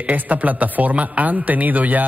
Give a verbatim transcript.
esta plataforma han tenido ya